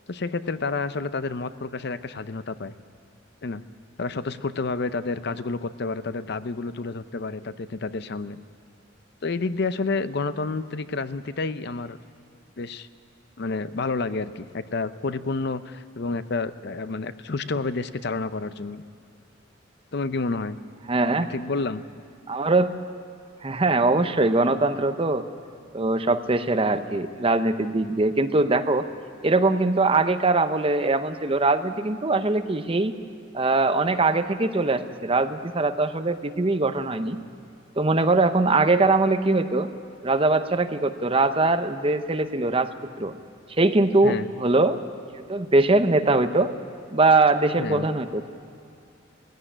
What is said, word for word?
তো সেক্ষেত্রে তারা আসলে তাদের মত প্রকাশের একটা স্বাধীনতা পায়, তাই না? তারা স্বতঃস্ফূর্তভাবে তাদের কাজগুলো করতে পারে, তাদের দাবিগুলো তুলে ধরতে পারে তাদের নেতাদের সামনে। তো এই দিক দিয়ে আসলে গণতান্ত্রিক রাজনীতিটাই আমার বেশ মানে ভালো লাগে আর কি, একটা পরিপূর্ণ এবং একটা মানে একটা সুষ্ঠুভাবে দেশকে চালনা করার জন্য। তোমার কি মনে হয়, হ্যাঁ, ঠিক বললাম? আমারও। হ্যাঁ হ্যাঁ, অবশ্যই গণতন্ত্র তো তো সবচেয়ে সেরা আর কি রাজনীতির দিক দিয়ে। কিন্তু দেখো, এরকম কিন্তু আগেকার আমলে এমন ছিল, রাজনীতি কিন্তু আসলে কি সেই আহ, অনেক আগে থেকেই চলে আসতেছে, রাজনীতি ছাড়া তো আসলে পৃথিবী গঠন হয়নি। তো মনে করো এখন আগেকার আমলে কি হইতো, রাজা বাদশারা কি করতো, রাজার যে ছেলে ছিল রাজপুত্র, সেই কিন্তু হ্যাঁ, হলো কি হতো, দেশের নেতা হইতো বা দেশের হ্যাঁ, প্রধান হইতো।